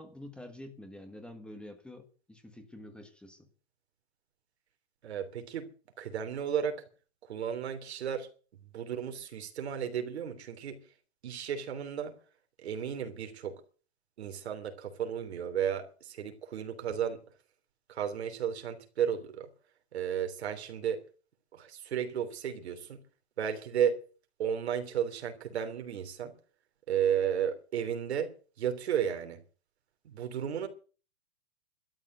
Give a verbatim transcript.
bunu tercih etmedi. Yani neden böyle yapıyor? Hiçbir fikrim yok açıkçası. Ee, peki kıdemli olarak kullanılan kişiler bu durumu suistimal edebiliyor mu? Çünkü iş yaşamında eminim birçok insanda kafan uymuyor veya senin kuyunu kazan kazmaya çalışan tipler oluyor. Ee, sen şimdi sürekli ofise gidiyorsun. Belki de online çalışan kıdemli bir insan ee, evinde yatıyor yani. Bu durumunu